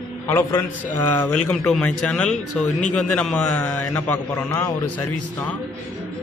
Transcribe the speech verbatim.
Hello friends, uh, welcome to my channel. So இன்னைக்கு வந்து நம்ம என்ன பார்க்க போறோம்னா ஒரு சர்வீஸ் தான்.